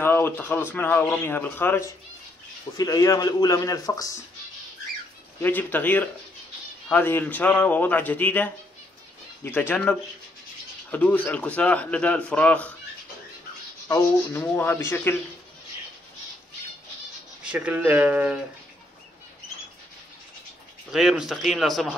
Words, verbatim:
والتخلص منها ورميها بالخارج. وفي الأيام الأولى من الفقس يجب تغيير هذه النشارة ووضع جديدة لتجنب حدوث الكساح لدى الفراخ أو نموها بشكل بشكل غير مستقيم لا سمح